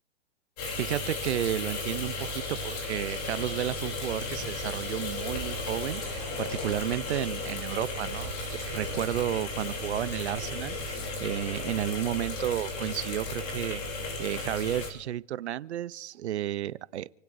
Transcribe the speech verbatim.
Fíjate que lo entiendo un poquito porque Carlos Vela fue un jugador que se desarrolló muy, muy joven, particularmente en, en Europa, ¿no? Recuerdo cuando jugaba en el Arsenal, eh, en algún momento coincidió, creo que eh, Javier Chicharito Hernández, eh, eh,